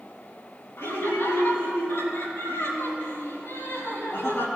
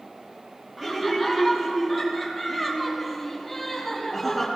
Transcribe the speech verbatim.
(no speech)